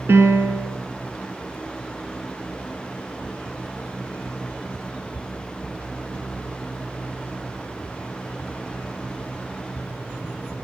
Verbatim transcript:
(no speech)